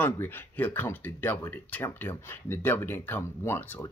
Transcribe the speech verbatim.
hungry, here comes the devil to tempt him. And the devil didn't come once or